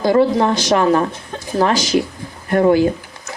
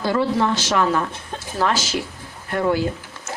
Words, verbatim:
Родна шана, наші герої.